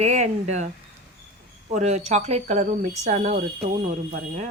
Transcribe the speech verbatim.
And ஒரு chocolate கலரும் mix ஆன ஒரு டோன் வரும் பாருங்கள்.